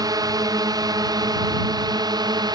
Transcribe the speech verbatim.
(no speech)